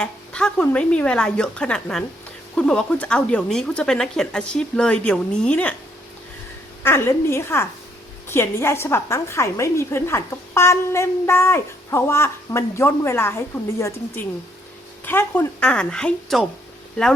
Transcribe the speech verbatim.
ถ้าคุณไม่มีเวลาเยอะขนาดนั้นคุณบอกว่าคุณจะเอาเดี๋ยวนี้คุณจะเป็นนักเขียนอาชีพเลยเดี๋ยวนี้เนี่ยอ่านเล่มนี้ค่ะเขียนนิยายฉบับตั้งไข่ไม่มีพื้นฐานก็ปั้นเล่มได้เพราะว่ามันย่นเวลาให้คุณได้เยอะจริงๆแค่คุณอ่านให้จบแล้ว